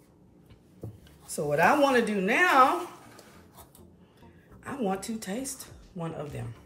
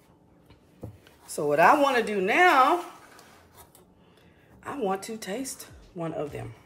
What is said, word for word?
So what I want to do now, I want to taste one of them.